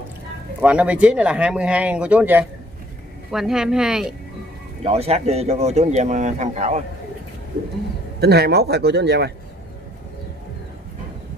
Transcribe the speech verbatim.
Quần nó vị trí này là hai mươi hai cô chú anh chị. Quần hai mươi hai. Dọi sát cho, cho cô chú anh chị em tham khảo. Tính hai mươi mốt thôi cô chú anh chị em ơi.